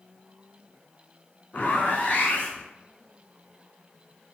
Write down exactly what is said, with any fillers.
(no speech)